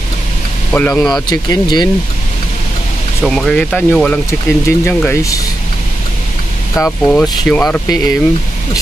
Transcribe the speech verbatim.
walang uh, check engine. So makikita nyo walang check engine dyan guys. Tapos yung R P M